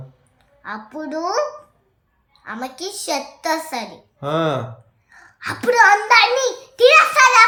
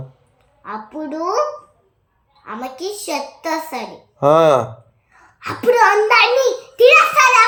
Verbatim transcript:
అప్పుడు ఆమెకి శక్తి వస్తుంది. అప్పుడు అందరినీ తినేస్తాడు.